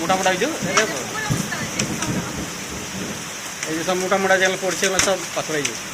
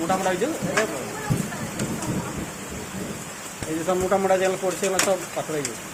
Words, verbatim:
মোটা মোটা যে এই যে সব মোটা মোটা যেগুলো পড়ছে এগুলো সব পাথর এই যে